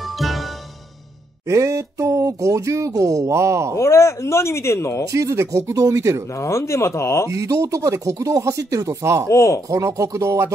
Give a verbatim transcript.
えーっと、ごじゅうごうは、あれ？何見てんの？地図で国道見てる。なんでまた？移動とかで国道走ってるとさ、この国道は